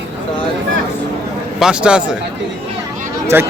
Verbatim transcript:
পাঁচটা আছে, চারটে